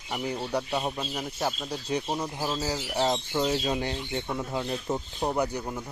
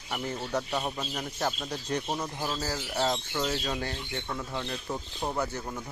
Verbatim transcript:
আমি উদাত্ত আহ্বান জানাচ্ছি আপনাদের যে কোনো ধরনের প্রয়োজনে, যে কোনো ধরনের তথ্য বা যে কোনো